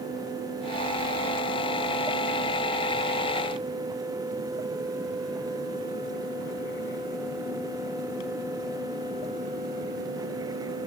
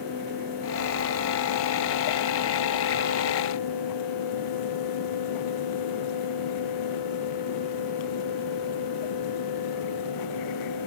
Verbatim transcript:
(no speech)